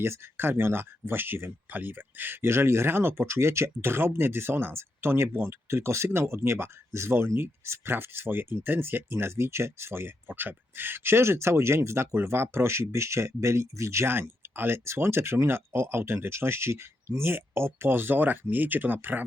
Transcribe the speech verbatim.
jest karmiona właściwym paliwem. Jeżeli rano poczujecie drobny dysonans, to nie błąd, tylko sygnał od nieba. Zwolnij, sprawdź swoje intencje i nazwijcie swoje potrzeby. Księżyc cały dzień w znaku lwa prosi, byście byli widziani, ale słońce przypomina o autentyczności, nie o pozorach. Miejcie to naprawdę